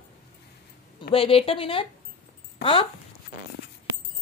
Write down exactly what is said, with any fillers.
Wait, wait a minute. Up.